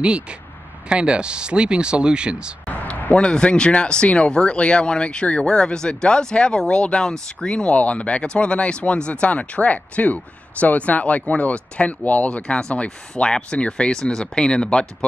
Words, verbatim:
unique kind of sleeping solutions. One of the things you're not seeing overtly, I want to make sure you're aware of, is it does have a roll down screen wall on the back. It's one of the nice ones that's on a track too. So it's not like one of those tent walls that constantly flaps in your face and is a pain in the butt to put